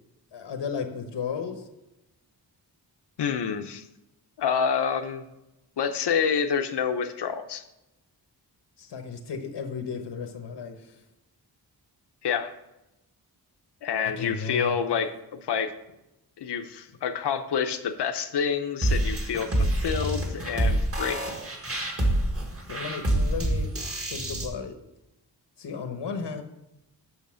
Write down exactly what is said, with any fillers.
Are there like withdrawals? Hmm. Um, let's say there's no withdrawals. So I can just take it every day for the rest of my life. Yeah. I And you don't know. feel like like you've accomplished the best things and you feel fulfilled and grateful. Okay, let me let me think about it. See, on one hand,